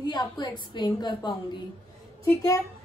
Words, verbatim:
ही आपको एक्सप्लेन कर पाऊंगी, ठीक है।